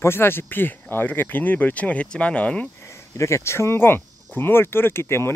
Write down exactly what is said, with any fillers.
보시다시피 어, 이렇게 비닐 멀칭을 했지만은 이렇게 천공 구멍을 뚫었기 때문에